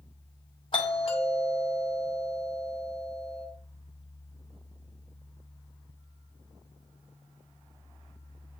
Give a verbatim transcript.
(no speech)